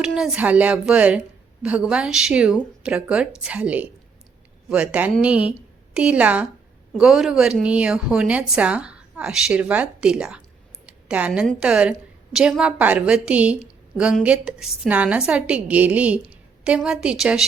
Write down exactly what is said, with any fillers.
पूर्ण झाल्यावर भगवान शिव प्रकट झाले व त्यांनी तिला गौरवर्णीय होण्याचा आशीर्वाद दिला. त्यानंतर जेव्हा पार्वती गंगेत स्नानासाठी गेली तेव्हा तिच्या